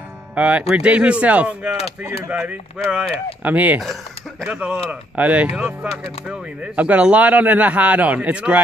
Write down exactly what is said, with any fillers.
All right, redeem yourself. Song, uh, for you, baby. Where are you? I'm here. You got the light on. I do. You're not fucking filming this. I've got a light on and a heart on. It's great.